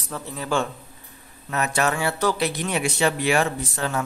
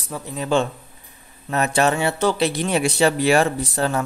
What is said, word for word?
not enable. Nah caranya tuh kayak gini ya guys ya, biar bisa